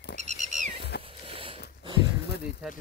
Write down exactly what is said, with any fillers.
Mới đi